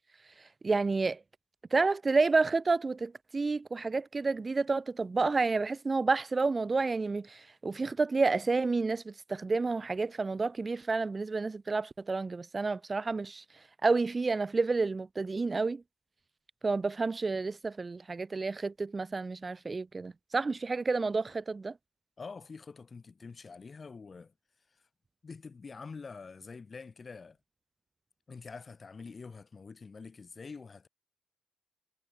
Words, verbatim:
يعني تعرف تلاقي بقى خطط وتكتيك وحاجات كده جديدة تقعد تطبّقها، يعني باحس إن هو بحث بقى وموضوع يعني م وفي خطط ليها أسامي الناس بتستخدمها وحاجات، فالموضوع كبير فعلًا بالنسبة للناس اللي بتلعب شطرنج، بس أنا بصراحة مش أوي فيه، أنا في level المبتدئين أوي، فما بافهمش لسه في الحاجات اللي هي خطة مثلًا مش عارفة إيه وكده، صح مش في حاجة كده موضوع الخطط ده؟ آه، في خطط أنتِ بتمشي عليها وبتبقي عاملة زي plan كده، أنتِ عارفة هتعملي إيه وهتموّتي المَلِك إزاي وهت